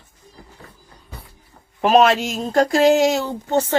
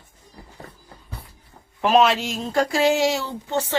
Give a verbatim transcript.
Pamaling ka creu, posa